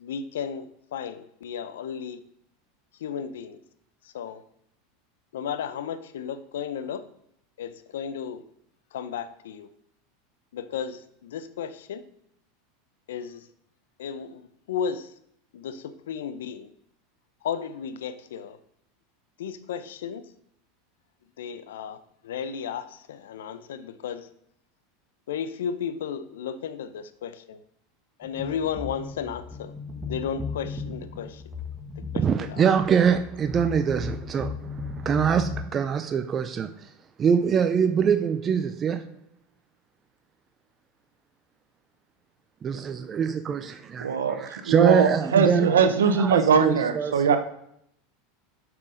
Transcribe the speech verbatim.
we can find. We are only human beings. So no matter how much you look going to look, it's going to come back to you. Because this question is eh, who is the supreme being? How did we get here? These questions, they are rarely asked and answered because very few people look into this question, and everyone wants an answer. They don't question the question. The question Yeah, okay. You don't need that. So, can I ask? Can I ask you a question? You, yeah, you believe in Jesus, yeah? This is easy question. Yeah. Well, so, well, uh, then, Jesus is my gardener, so yeah.